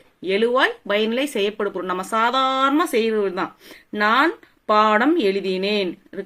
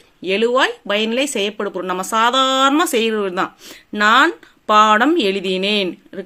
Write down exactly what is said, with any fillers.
எழுவாய் பயனிலை செய்யப்படும் பொருள் நம்ம சாதாரணமாக செய்கிறது தான். நான் பாடம் எழுதினேன்.